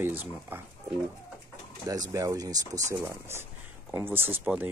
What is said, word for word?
mesmo a cor das belgens porcelanas. Como vocês podem